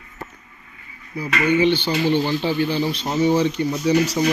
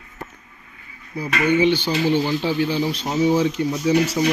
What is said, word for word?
మా బోయినపల్లి స్వాములు వంట విధానం, స్వామివారికి మధ్యాహ్నం సమయం